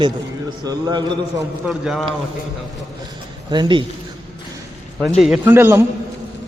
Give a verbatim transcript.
రండి రండి ఎట్లుండి వెళ్దాం